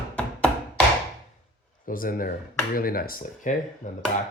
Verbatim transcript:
Goes in there really nicely, okay? And then the back